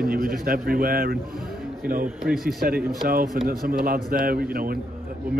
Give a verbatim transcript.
You were just everywhere, and you know, Brucey said it himself, and some of the lads there, you know, when, when we